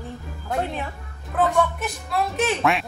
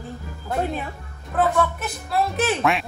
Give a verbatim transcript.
Apa ini ya? Probokis monkey.